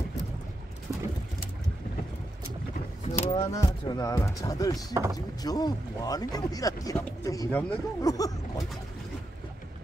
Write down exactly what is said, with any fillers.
저거 하나, 저거 하나. 자들 지금 저 뭐 하는 게 우리라, 이 갑자기. 뭐 잡는 거?